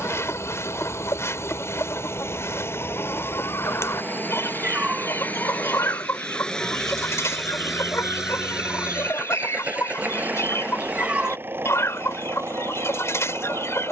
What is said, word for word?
(no speech)